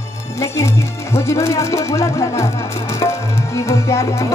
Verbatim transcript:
लेकिन वो जिन्होंने आपको बोला था ना कि वो प्यार